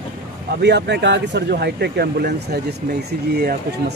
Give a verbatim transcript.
अभी आपने कहा कि सर जो हाईटेक एम्बुलेंस है जिसमें ईसीजी या कुछ